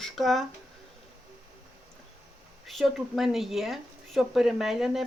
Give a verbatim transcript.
Все тут в мене є, все перемеляне,